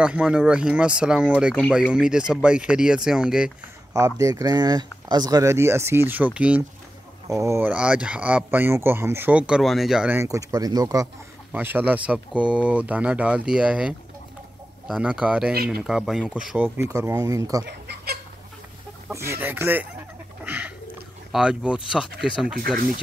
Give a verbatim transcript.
रहमानुर्रहीम। अस्सलाम वालेकुम भाई, उम्मीद है सब भाई खैरियत से होंगे। आप देख रहे हैं असगर अली असील शौकीन, और आज आप भाइयों को हम शौक करवाने जा रहे हैं कुछ परिंदों का। माशाल्लाह सबको दाना डाल दिया है, दाना खा रहे हैं। मैंने कहा भाइयों को शौक भी करवाऊँ इनका। ये देख ले, आज बहुत सख्त किस्म की गर्मी